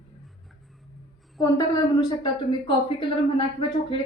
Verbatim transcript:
कोणता कलर म्हणू शकता तुम्ही, कॉफी कलर म्हणा किंवा चॉकलेट